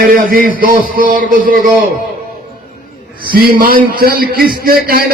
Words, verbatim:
मेरे अजीज दोस्तों और बुजुर्गों, सीमांचल किसने कहना